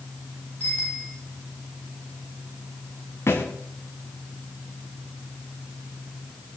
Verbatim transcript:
(no speech)